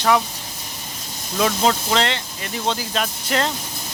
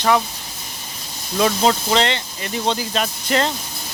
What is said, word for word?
সব load mode করে এদিক ওদিক যাচ্ছে।